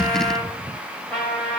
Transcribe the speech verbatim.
(no speech)